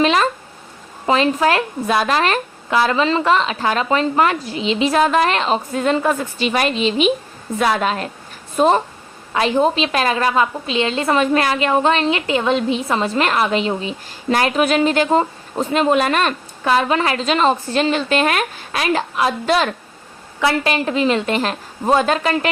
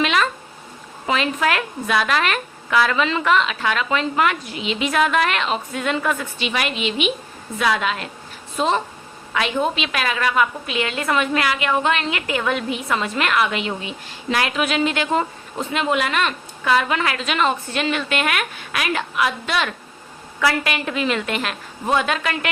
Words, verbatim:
मिला point five ज़्यादा है, कार्बन का अठारह पॉइंट पाँच ये भी ज़्यादा है, ऑक्सीजन का सिक्सटी फाइव ये भी ज़्यादा है। सो आई होप ये पैराग्राफ आपको क्लियरली समझ में आ गया होगा एंड ये टेबल भी समझ में आ गई होगी। नाइट्रोजन भी देखो, उसने बोला ना कार्बन हाइड्रोजन ऑक्सीजन मिलते हैं एंड अदर कंटेंट भी मिलते हैं। वो अदर कंटेंट